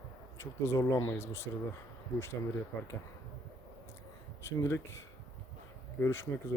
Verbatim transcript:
Çok da zorlanmayız bu sırada bu işlemleri yaparken. Şimdilik görüşmek üzere.